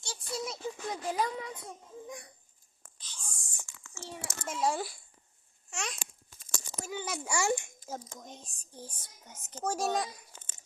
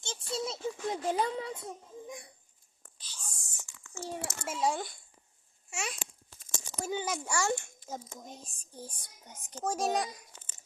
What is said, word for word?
Cute sila yung nadalaw man sa pula. Guys, yung nadalaw. Ha? Pwede na nadaan? The boys is basketball. Pwede na.